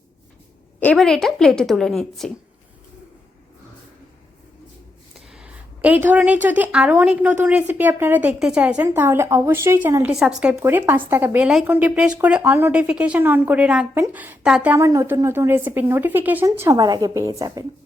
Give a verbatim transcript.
এবার এটা প্লেটে তুলে নিচ্ছি। এই ধরনের যদি আরও অনেক নতুন রেসিপি আপনারা দেখতে চাইছেন তাহলে অবশ্যই চ্যানেলটি সাবস্ক্রাইব করে পাশে থাকা বেল আইকনটি প্রেস করে অল নোটিফিকেশান অন করে রাখবেন, তাতে আমার নতুন নতুন রেসিপির নোটিফিকেশান সবার আগে পেয়ে যাবেন।